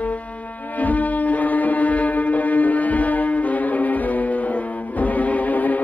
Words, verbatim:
(no speech)